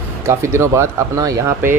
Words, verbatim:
काफ़ी दिनों बाद अपना यहाँ पे